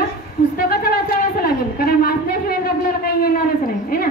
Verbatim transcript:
पुस्तकाचा वाचावं लागेल, कारण वाचल्याशिवाय आपल्याला काही येणारच नाही, है ना.